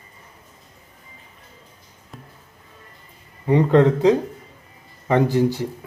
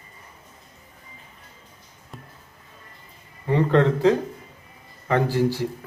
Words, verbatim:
முன் கழுத்து அஞ்சு இன்ச்சு.